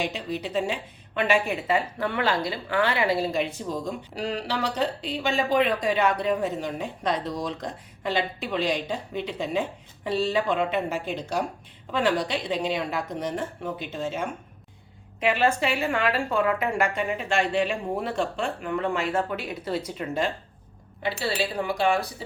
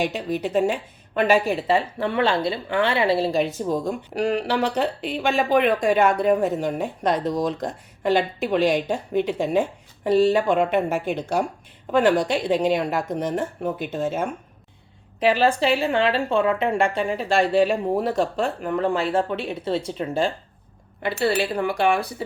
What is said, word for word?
ആയിട്ട് വീട്ടിൽ തന്നെ ഉണ്ടാക്കിയെടുത്താൽ നമ്മളാണെങ്കിലും ആരാണെങ്കിലും കഴിച്ചു പോകും. നമുക്ക് ഈ വല്ലപ്പോഴും ഒക്കെ ഒരു ആഗ്രഹം വരുന്നുണ്ടേ ഇതാ ഇതുപോൾക്ക് നല്ല അടിപൊളിയായിട്ട് വീട്ടിൽ തന്നെ നല്ല പൊറോട്ട ഉണ്ടാക്കിയെടുക്കാം. അപ്പോൾ നമുക്ക് ഇതെങ്ങനെയാണ് ഉണ്ടാക്കുന്നതെന്ന് നോക്കിയിട്ട് വരാം. കേരള സ്റ്റൈലിൽ നാടൻ പൊറോട്ട ഉണ്ടാക്കാനായിട്ട് ഇതാ ഇതേലെ മൂന്ന് കപ്പ് നമ്മൾ മൈദാപ്പൊടി എടുത്ത് വെച്ചിട്ടുണ്ട്. അടുത്തതിലേക്ക് നമുക്ക് ആവശ്യത്തിന്